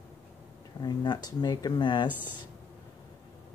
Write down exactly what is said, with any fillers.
Trying not to make a mess.